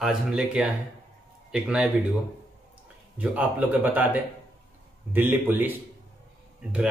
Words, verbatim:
आज हम लेके आए हैं एक नया वीडियो जो आप लोग को बता दें दिल्ली पुलिस